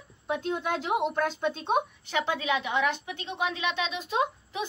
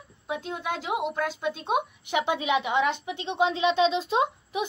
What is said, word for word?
राष्ट्रपति होता है जो उपराष्ट्रपति को शपथ दिलाता है। और राष्ट्रपति को कौन दिलाता है दोस्तों? तो